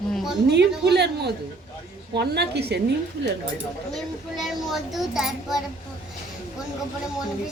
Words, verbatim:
নিম ফুলের মধু কন্যা কিসে নিম ফুলের মধু নিম ফুলের মধু তারপর কোন গোপনে মন